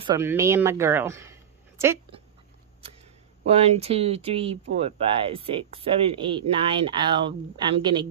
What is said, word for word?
for me and my girl. That's it. One, two, three, four, five, six, seven, eight, nine. I'll, I'm gonna